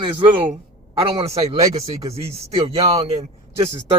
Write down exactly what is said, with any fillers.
his little, I don't want to say legacy because he's still young and just his third